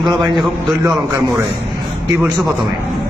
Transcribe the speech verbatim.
বাহিনী খুব দলীয় অলঙ্কার মোড়ে কি বলছো প্রথমে?